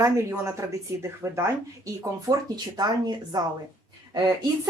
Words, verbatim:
мільйона традиційних видань і комфортні читальні зали. І це